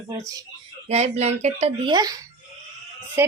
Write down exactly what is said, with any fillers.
পড়েছি, গায়ে ব্ল্যাঙ্কেটটা দিয়ে সেট